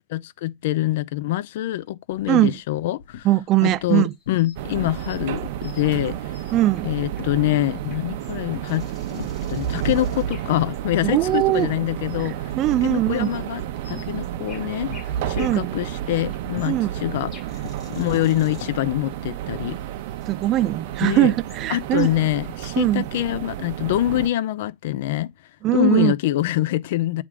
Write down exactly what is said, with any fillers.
が作ってるんだけど、まずお米でうん。しょ。お米、うあと、ん。うん、今春で、うん。えっとね、何から言うたえっとね、タケノコとか、ま、野菜作るとかじゃおお。ないんだけど、うんタケノコうんうん。山があって、タケノコをね、収うん。穫して、ま、うん。父が最寄りの市場に持ってったり。すごいね。で、あとうん。ね、椎うん。茸山えっと、どんぐり山があってね、うんどんぐりうん。の木が植えてるんだ